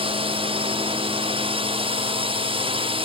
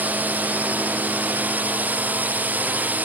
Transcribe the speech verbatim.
(no speech)